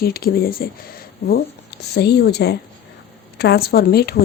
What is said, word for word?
heat की वजह से वो सही हो जाए, ट्रांसफॉर्मेट हो